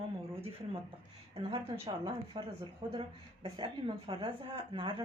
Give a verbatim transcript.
مورودي في المطبخ. النهارده ان شاء الله هنفرز الخضره، بس قبل ما نفرزها نعرف